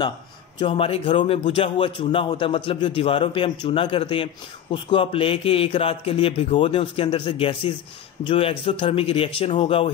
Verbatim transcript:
जो हमारे घरों में बुझा हुआ चूना होता है, मतलब जो दीवारों पे हम चूना करते हैं, उसको आप लेके एक रात के लिए भिगो दें। उसके अंदर से गैसेस जो एक्सोथर्मिक रिएक्शन होगा वो